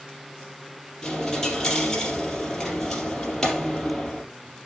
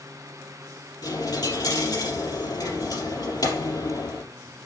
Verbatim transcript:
(no speech)